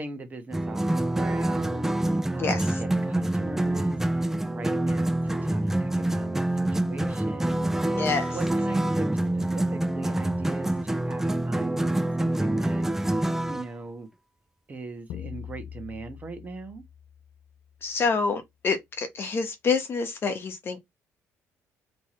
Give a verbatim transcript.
the business office. Yes. Get a customer right now to talk about the situation. Yes. What kinds of specifically ideas do you have in mind for something that, you know, is in great demand right now? So it, his business that he's thinking